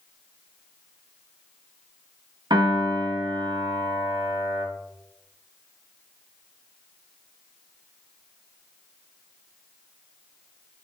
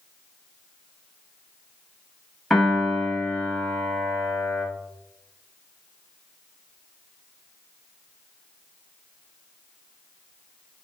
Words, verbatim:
(no speech)